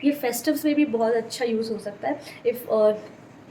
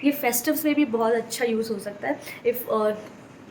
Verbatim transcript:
ये फेस्टिव्स में भी बहुत अच्छा यूज़ हो सकता है। इफ़